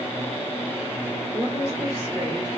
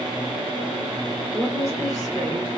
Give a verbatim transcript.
What was this strange